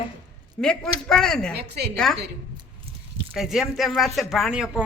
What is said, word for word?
મેકવું જ પડે ને કઈ જેમ તેમ વાત છે ભાણિયો